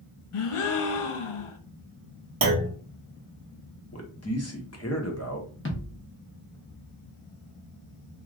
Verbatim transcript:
What D C cared about